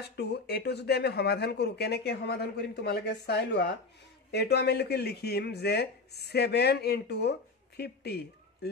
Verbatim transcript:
to एटो যদি আমি সমাধান কৰো কেনেকে সমাধান কৰিম তোমালকে চাই লোৱা এটো আমি লিখিম যে seven into fifty